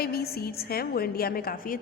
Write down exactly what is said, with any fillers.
भी सीड्स हैं वो इंडिया में काफ़ी